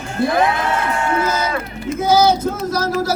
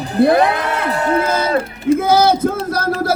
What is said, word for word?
네, 이게 천사노다.